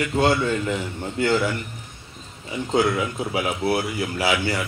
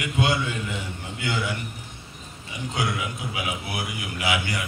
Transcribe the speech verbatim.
Equal and Mabiran and Kor and Korbala Bor, Yum Ladmia.